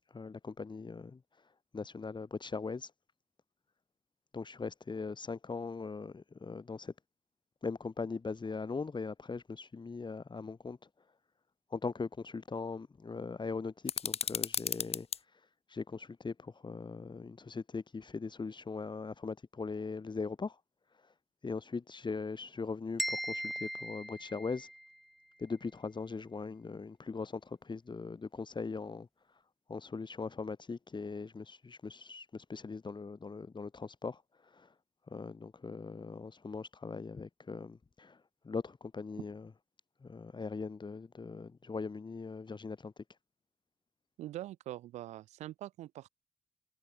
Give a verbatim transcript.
euh, la compagnie euh, nationale euh, British Airways. Donc je suis resté euh, cinq ans euh, euh, dans cette même compagnie basée à Londres et après je me suis mis à, à mon compte en tant que consultant euh, aéronautique. Donc euh, j'ai j'ai consulté pour euh, une société qui fait des solutions euh, informatiques pour les, les aéroports. Et ensuite j'ai- je suis revenu pour consulter pour euh, British Airways. Et depuis trois ans, j'ai joint une, une plus grosse entreprise de, de conseil en, en solutions informatiques et je me suis, je me, suis- je me spécialise dans le, dans le, dans le transport. Euh, donc euh, en ce moment, je travaille avec euh, l'autre compagnie euh, euh, aérienne de- de- du Royaume-Uni, euh, Virgin Atlantic. D'accord, bah sympa qu'on partage.